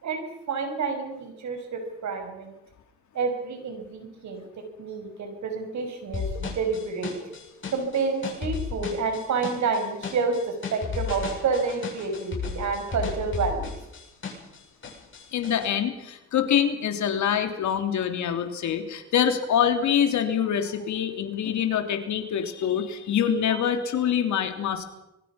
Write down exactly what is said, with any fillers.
And fine dining features refinement. Every ingredient, technique, and presentation is deliberate. Comparing street food and fine dining shows the spectrum of culinary creativity and cultural values. In the end, cooking is a lifelong journey, I would say. There's always a new recipe, ingredient, or technique to explore. You never truly mi- must